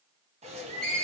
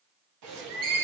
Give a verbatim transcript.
(no speech)